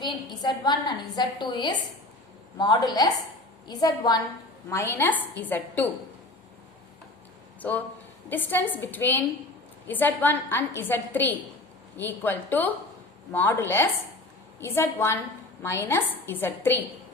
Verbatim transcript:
between Z one and Z two is modulus Z one minus Z two. So, distance between Z one and Z three equal to modulus Z one minus Z three.